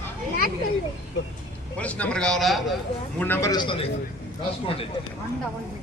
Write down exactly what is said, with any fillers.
Police number కావాలా? మూడు నెంబర్లు ఇస్తాను, రాసుకోండి.